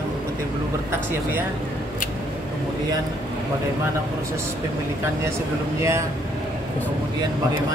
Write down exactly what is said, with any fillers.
Petir bluebird tax ya Bu ya. Kemudian bagaimana proses pemilikannya sebelumnya, kemudian bagaimana